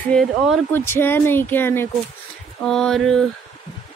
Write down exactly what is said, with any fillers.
फिर और कुछ है नहीं कहने को। और